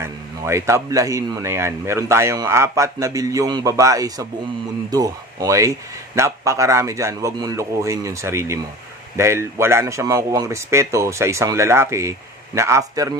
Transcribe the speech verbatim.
Okay, tablahin mo na yan. Meron tayong apat na bilyong babae sa buong mundo. Okay? Napakarami dyan. Huwag mong lukuhin yung sarili mo. Dahil wala na siya makukuhang respeto sa isang lalaki na after